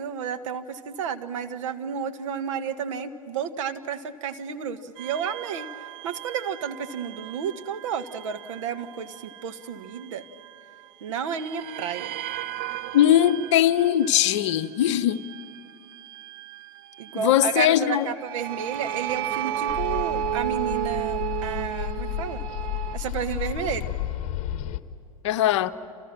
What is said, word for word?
Eu vou dar até uma pesquisada, mas eu já vi um outro João e Maria também voltado para essa caixa de bruxas. E eu amei. Mas quando é voltado para esse mundo lúdico, eu gosto. Agora, quando é uma coisa assim, possuída, não é minha praia. Entendi. Igual Você a Garota já... da Capa Vermelha, ele é um filme tipo a menina... A, como é que fala? A Chapeuzinho Vermelho. Aham. Uhum.